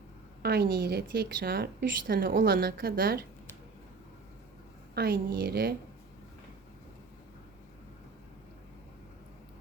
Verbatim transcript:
aynı yere tekrar üç tane olana kadar aynı yere